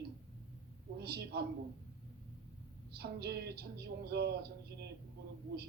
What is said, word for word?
운시 반문, 상제의 천지공사 정신의 근본은 무엇인가?